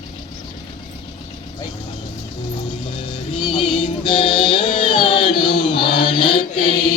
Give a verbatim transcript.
அனுமனக்கை